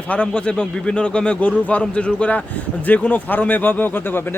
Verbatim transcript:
Farm করছে এবং বিভিন্ন রকমের গরুর ফার্ম থেকে শুরু করে যে কোনো ফার্ম এভাবেও করতে পারবেন।